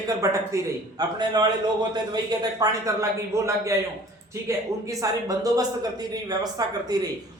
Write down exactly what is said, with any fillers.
लेकर भटकती रही। अपने वाले लोग होते हैं तो वही कहते हैं पानी तर लग गई, वो लग गया यूं, ठीक है। उनकी सारी बंदोबस्त करती रही, व्यवस्था करती रही